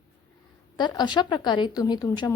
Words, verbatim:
तर अशा प्रकारे तुम्ही तुमच्या